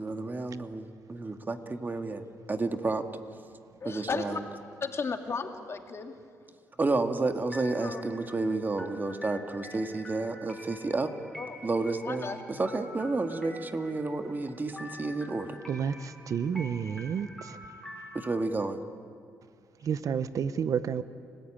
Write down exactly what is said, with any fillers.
Another round. Are we, are we reflecting? Where are we at? I did the prompt for this I round. I didn't touch on the prompt if I could. Oh no, I was like, I was like asking which way we go. We gonna start from Stacy down, uh, Stacy up, Lotus down. It's okay. No, no, I'm just making sure we in order. We in decency and in order. Let's do it. Which way we going? You can start with Stacy. Work out.